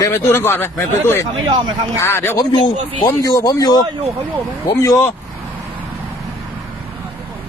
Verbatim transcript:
เดินไปตู้นั้นก่อนไปไปตู้เองเขาไม่ยอมมาทำงานอ่าเดี๋ยวผมอยู่ผมอยู่ผมอยู่ผมอยู่ผมอยู่